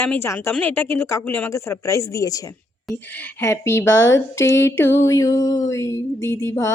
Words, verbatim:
আমি জানতাম না, এটা কিন্তু কাকুলি আমাকে সারপ্রাইজ দিয়েছে। হ্যাপি বার্থডে টু ইউ দিদি ভাই।